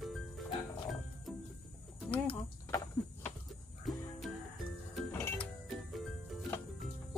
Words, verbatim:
嗯，好。